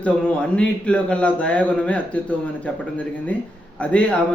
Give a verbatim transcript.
అన్నిటిలో కల్లా దయాగుణమే అత్యుత్తమం అని చెప్పడం జరిగింది. అదే ఆమె